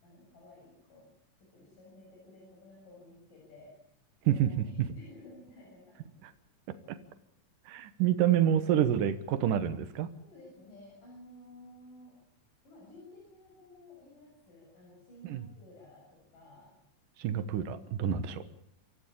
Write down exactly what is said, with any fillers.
可愛い子ちょっと一緒に寝てくれる女の子を見つけて見た目もそれぞれ異なるんですか？そうですね。あのー、まあ純血もいます。あのシンガプーラーとか。シンガプーラーどんなんでしょう？